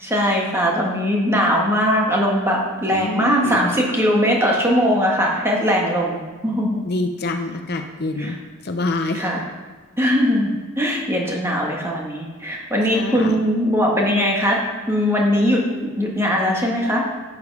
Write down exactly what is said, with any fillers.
ใช่ค่ะ ตอนนี้หนาวมาก อารมณ์แบบแรงมาก สามสิบ กิโลเมตรต่อชั่วโมงอะค่ะ แค่แรงลม ดีจัง อากาศเย็น สบาย ค่ะ เย็นจนหนาวเลยค่ะวันนี้ วันใชนี้คุณ่ หมวกเป็นยังไงคะ? อืม วันนี้หยุด หยุดงานแล้วใช่ไหมคะ?